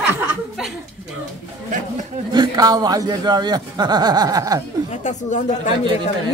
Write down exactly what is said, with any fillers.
Caballo todavía. Ya está sudando el caño.